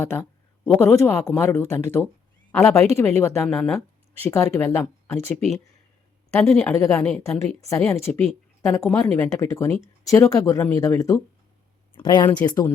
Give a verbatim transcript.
తర్వాత ఒకరోజు ఆ కుమారుడు తండ్రితో, అలా బయటికి వెళ్ళి వద్దాం నాన్న, షికారుకి వెళ్దాం అని చెప్పి తండ్రిని అడగగానే తండ్రి సరే అని చెప్పి తన కుమారుని వెంట పెట్టుకొని చెరొక గుర్రం మీద వెళుతూ ప్రయాణం చేస్తూ ఉన్నాడు.